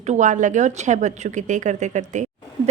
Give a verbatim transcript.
To our लगे और छः बज चुके थे करते करते।